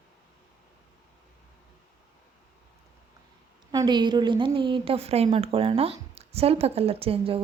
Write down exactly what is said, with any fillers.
ನೋಡಿ, ಈರುಳ್ಳಿನ ನೀಟಾಗಿ ಫ್ರೈ ಮಾಡ್ಕೊಳ್ಳೋಣ. ಸ್ವಲ್ಪ ಕಲರ್ ಚೇಂಜ್ ಆಗುತ್ತೆ.